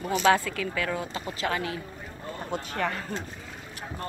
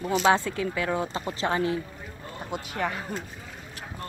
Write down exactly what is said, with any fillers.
Bumabasikin pero takot siya kanin. Takot siya.